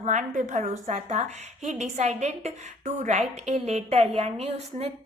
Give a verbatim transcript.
भगवान पे भरोसा था। ही decided to right a letter, यानी उसने